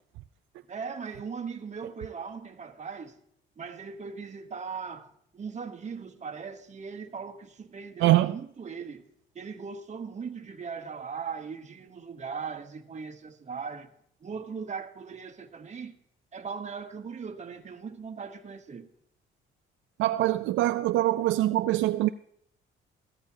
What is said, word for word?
É, mas um amigo meu foi lá um tempo atrás, mas ele foi visitar uns amigos, parece, e ele falou que surpreendeu uhum. muito ele. Ele gostou muito de viajar lá, e de ir nos lugares e conhecer a cidade. Um outro lugar que poderia ser também é Balneário Camboriú, também tenho muita vontade de conhecer. Rapaz, eu estava eu tava conversando com uma pessoa que também